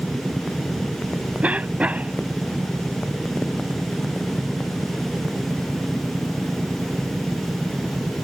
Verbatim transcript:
(no speech)